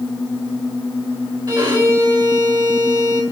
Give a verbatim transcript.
(no speech)